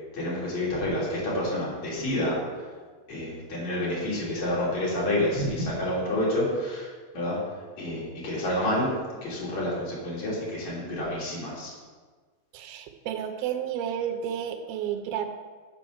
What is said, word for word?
tenemos que seguir estas reglas. Que esta persona decida eh, tener el beneficio que sea de romper esa regla y, y sacar algún provecho, ¿verdad? Y, y que le salga mal, que sufra las consecuencias y que sean gravísimas. Pero ¿qué nivel de eh, gra